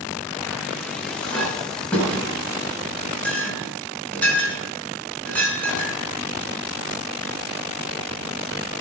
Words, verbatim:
(no speech)